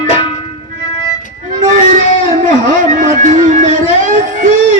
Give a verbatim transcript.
नूरे मोहम्मदी मेरे सी